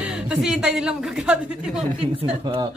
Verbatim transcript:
Tapos hintay nila mag-graduate yung pinsan.